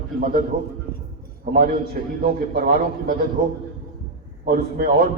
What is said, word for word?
की मदद हो, हमारे उन शहीदों के परिवारों की मदद हो और उसमें और